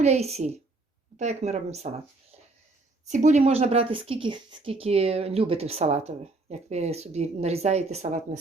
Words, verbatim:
і сіль. Так як ми робимо салат. Цибулі можна брати скільки, скільки любите в салатові. Як ви собі нарізаєте салат на